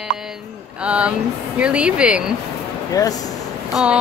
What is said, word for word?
And um, you're leaving. Yes. Oh.